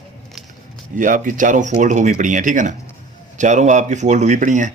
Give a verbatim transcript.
ये आपकी चारों फोल्ड हुई पड़ी हैं, ठीक है ना, चारों आपकी फोल्ड हुई पड़ी हैं।